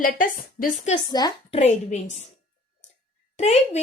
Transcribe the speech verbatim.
Let us discuss the trade winds. Trade winds